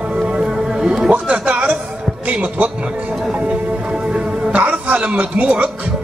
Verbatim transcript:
وقتها تعرف قيمة وطنك، تعرفها لما دموعك